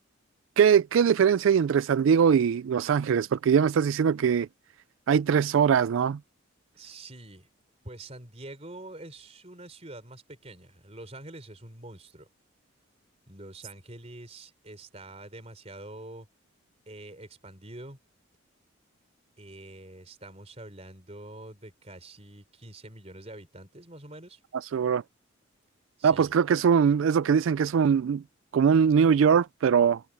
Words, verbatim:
¿Qué, qué diferencia hay entre San Diego y Los Ángeles? Porque ya me estás diciendo que hay tres horas, ¿no? Sí, pues San Diego es una ciudad más pequeña. Los Ángeles es un monstruo. Los Ángeles está demasiado eh, expandido. Eh, estamos hablando de casi quince millones de habitantes, más o menos. Ah, seguro. Ah, pues Sí, creo que es un, es lo que dicen que es un, como un New York, pero